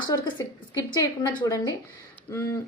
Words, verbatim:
Last వరకు skip చేయకుండా చూడండి.